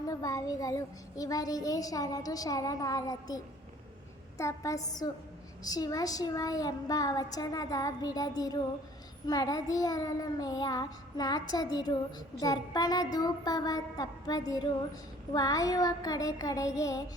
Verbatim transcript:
ಅನುಭಾವಿಗಳು ಇವರಿಗೆ ಶರಣು ಶರಣಾರತಿ. ತಪಸ್ಸು. ಶಿವ ಶಿವ ಎಂಬ ವಚನದ ಬಿಡದಿರು, ಮಡದಿಯರೊಲಮೆಯ ನಾಚದಿರು, ದರ್ಪಣ ಧೂಪವ ತಪ್ಪದಿರು, ವಾಯುವ ಕಡೆ ಕಡೆಗೆ